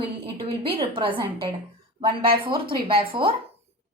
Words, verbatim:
will, it will be represented. one by four, three by four,